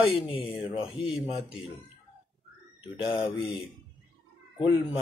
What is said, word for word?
ini rahimatil tudawi kulma